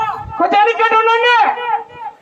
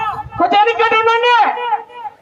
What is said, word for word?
కొంచెం